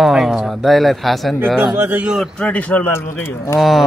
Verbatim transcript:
दाइलाई थाहा छ नि त। एकदम अझ यो ट्रेडिसनल मालपोकै हो।